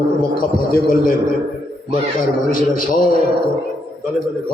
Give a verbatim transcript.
মক্কা ফতেহ করলেন। মক্কার মানুষেরা সব দলে দলে